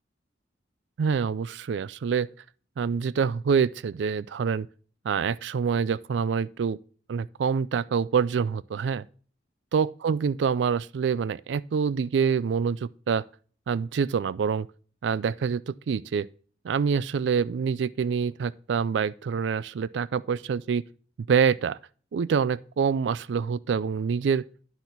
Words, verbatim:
হ্যাঁ, অবশ্যই। আসলে আম যেটা হয়েছে যে ধরেন আ একসময় যখন আমার একটু মানে কম টাকা উপার্জন হতো, হ্যাঁ? তখন কিন্তু আমার আসলে মানে এত দিকে মনোযোগটা আ যেত না। বরং আ দেখা যেত কি যে আমি আসলে নিজেকে নিয়েই থাকতাম বা এক ধরনের আসলে টাকা-পয়সার যেই ব্যয়টা, ওইটা অনেক কম আসলে হতো এবং নিজের